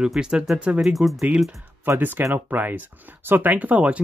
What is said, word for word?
rupees. That, that's a very good deal for this kind of price. So thank you for watching.